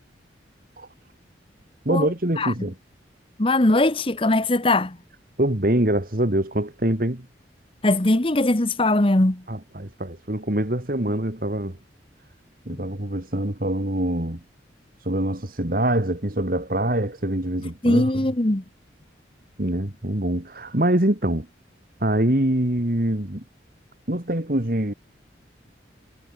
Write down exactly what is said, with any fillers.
Boa noite, Opa, Letícia. boa noite, como é que você tá? Tô bem, graças a Deus. Quanto tempo, hein? Faz um tempinho que a gente não se fala mesmo. Rapaz, faz. Foi no começo da semana, eu tava, eu tava conversando, falando sobre as nossas cidades aqui, sobre a praia, que você vem de vez em quando, Sim. né? É bom. Mas então, aí, nos tempos de